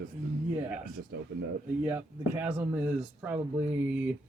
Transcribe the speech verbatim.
Just, yeah. Just opened up. Yep, the chasm is probably